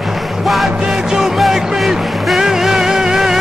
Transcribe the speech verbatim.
Why did you make me?